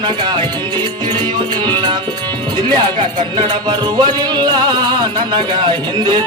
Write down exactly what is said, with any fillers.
ನನಗಾಯಿಂದಿ ತಿಳಿಯುವುದಿಲ್ಲ ದಿಲ್ಯಾಗ ಕನ್ನಡ ಬರುವುದಿಲ್ಲ ನನಗ ಹಿಂದಿ